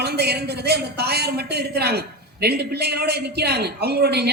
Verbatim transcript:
குழந்தை இறந்துருது, அந்த தாயார் மட்டும் இருக்கிறாங்க, ரெண்டு பிள்ளைகளோட நிக்கிறாங்க. அவங்களுடைய